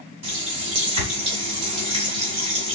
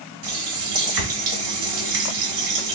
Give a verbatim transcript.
(no speech)